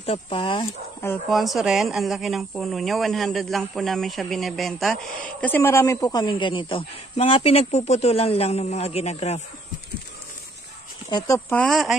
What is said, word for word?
Ito pa, Alfonso rin, ang laki ng puno niya. one hundred lang po namin siya binebenta. Kasi marami po kaming ganito. Mga pinagpuputulan lang ng mga ginagraph. Ito pa, ay